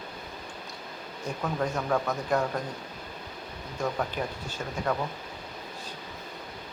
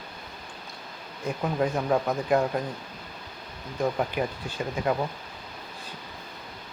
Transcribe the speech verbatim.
এখন গাইস আমরা আপনাদেরকে আর একটা পাখি আছে সেটা দেখাবো।